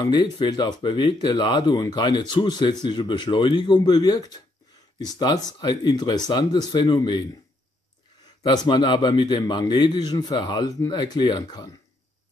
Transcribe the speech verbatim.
Magnetfeld auf bewegte Ladungen keine zusätzliche Beschleunigung bewirkt, ist das ein interessantes Phänomen, das man aber mit dem magnetischen Verhalten erklären kann.